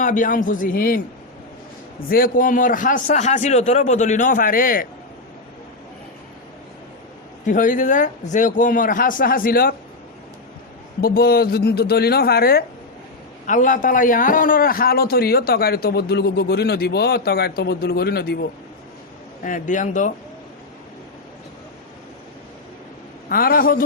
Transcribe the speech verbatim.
বিআনফুসিহিম যে কমর হাসা হাসিল তোর বদলি ন পারে কি হইছে যে যে কমর হাসা হাসিল বদলি ন পারে আল্লাহ তাআলা ইয়ার অনর হালত হরিও তগারি তবদুল গরি ন দিব তগারি তবদুল গরি ন দিব হ্যাঁ দিয়ান তো আর